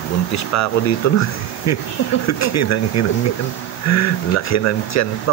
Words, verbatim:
Buntis pa ako dito. Kinang-kinang yan. Laki ng tiyan pa.